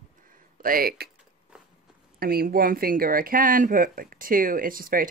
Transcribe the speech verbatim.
Like, I mean, one finger I can, but like two, it's just very